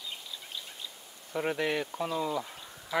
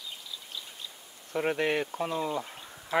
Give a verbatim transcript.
それでこの